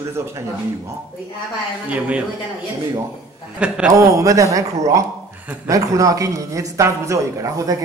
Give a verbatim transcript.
的照片也没有啊，也没有，也没有。然后我们再买扣啊，买扣呢给你，你单独照一个，然后再给。